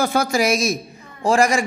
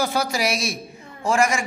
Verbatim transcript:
तो स्वच्छ रहेगी, और अगर